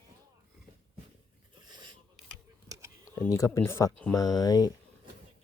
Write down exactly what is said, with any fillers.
อันนี้ก็เป็นฝักไม้